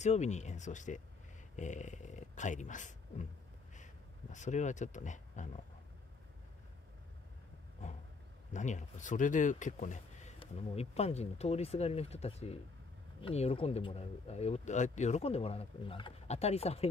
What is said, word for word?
月曜日に演奏して、えー、帰ります。うん、それはちょっとね、あの、うん、何やろ、それで結構ね、あのもう一般人の通りすがりの人たちに喜んでもらう、あ喜んでもらわなくて、今当たり障り